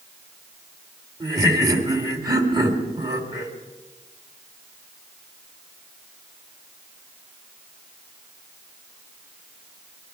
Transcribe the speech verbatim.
(no speech)